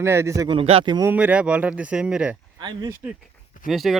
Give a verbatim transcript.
দিছে কোনো গাতি মু মিরে বলটার দিছে মিরে আই মিস্টেক মিস্টেক